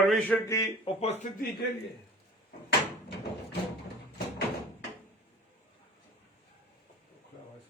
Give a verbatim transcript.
परमेश्वर की उपस्थिति के लिए